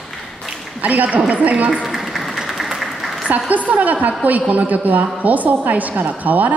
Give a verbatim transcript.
ありがとうございます。サックストラがかっこいいこの曲は放送開始から変わら